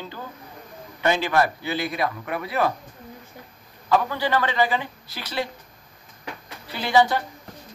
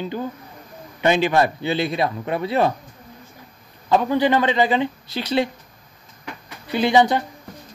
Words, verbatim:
Into twenty five यो लेखिराख्नु कुरा बुझ्यो। अब कुन चाहिँ नम्बर ट्राई गर्ने सिक्सले सिक्सले जान्छ